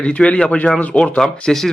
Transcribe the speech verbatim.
ritüeli yapacağınız ortam sessiz